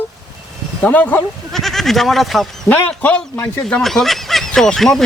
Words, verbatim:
জামাও খোল জামাটা থাক না খোল মানুষের জামা খোল চশমা